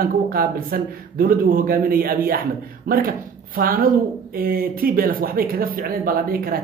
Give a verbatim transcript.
ku qaabilsan dawladdu uu hogaaminayay Abiy Ahmed marka faanadu T B L F waxbay kaga fiicneed baa la dhigi karaa